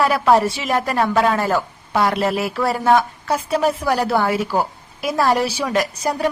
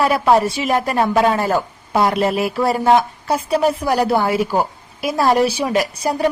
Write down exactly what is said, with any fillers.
പരസ്യമില്ലാത്ത നമ്പറാണല്ലോ. പാർലറിലേക്ക് വരുന്ന കസ്റ്റമേഴ്സ് വല്ലതും ആയിരിക്കോ എന്നാലോചിച്ചുകൊണ്ട് ചന്ദ്രൻ